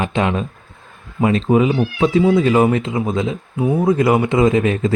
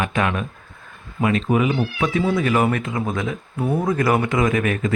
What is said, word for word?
കാറ്റാണ്. മണിക്കൂറിൽ മുപ്പത്തിമൂന്ന് കിലോമീറ്റർ മുതൽ നൂറ് കിലോമീറ്റർ വരെ വേഗത